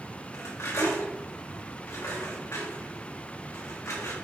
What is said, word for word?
(no speech)